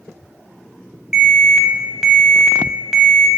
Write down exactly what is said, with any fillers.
(no speech)